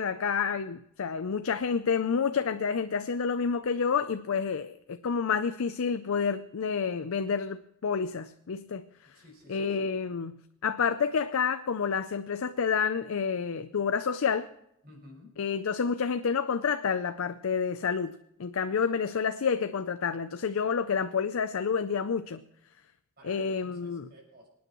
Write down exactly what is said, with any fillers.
acá hay, o sea, hay mucha gente, mucha cantidad de gente haciendo lo mismo que yo y pues eh, es como más difícil poder eh, vender pólizas, ¿viste? Sí, sí, eh, sí. Aparte que acá, como las empresas te dan eh, tu obra social, uh-huh. eh, entonces mucha gente no contrata la parte de salud. En cambio, en Venezuela sí hay que contratarla. Entonces yo lo que dan póliza de salud vendía mucho. Eh,